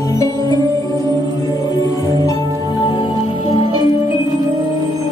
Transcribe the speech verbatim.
(no speech)